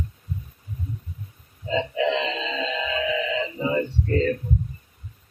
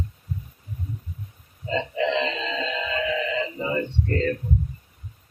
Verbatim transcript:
No escape.